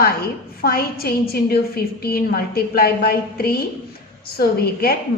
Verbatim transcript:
five. five change into fifteen multiplied by three. So we get